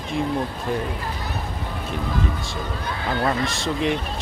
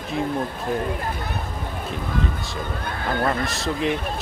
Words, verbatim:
잊지 못해 긴긴 세월 항황 속에